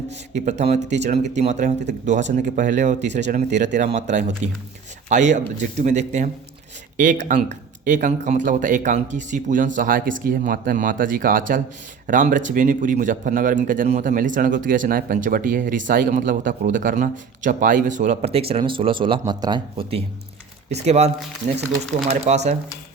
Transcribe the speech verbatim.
कि प्रथम और तृतीय चरण में कितनी मात्राएं होती हैं, तो दोहा छंद के पहले और तीसरे चरण में तेरह तेरह मात्राएं होती हैं। आइए अब ऑब्जेक्टिव में देखते हैं। एक अंक, एक अंक का मतलब होता है एकांकी। सी पूजन सहायक किसकी है, माता माता जी का आंचल। राम वृक्ष बेनीपुरी मुजफ्फरनगर में इनका जन्म होता है। मैथिली शरणगुप्त की रचनाएं पंचवटी है। रिसाई का मतलब होता है क्रोध करना। चपाई में सोलह, प्रत्येक चरण में सोलह सोलह मात्राएं होती हैं। इसके बाद नेक्स्ट दोस्तों हमारे पास है